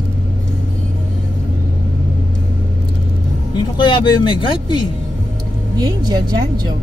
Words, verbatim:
این رو قیابه مگای پی بیاین جا جنجو